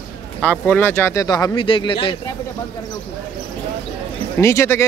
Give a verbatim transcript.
आप खोलना चाहते तो हम भी देख लेते। नीचे तक